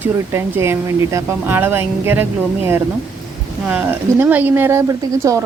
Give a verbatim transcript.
Return ചെയ്യാൻ വേണ്ടിയിട്ട്. അപ്പം ആൾ ഭയങ്കര ഗ്ലൂമി ആയിരുന്നു. പിന്നെ വൈകുന്നേരം ആയപ്പോഴത്തേക്ക് ചോറ്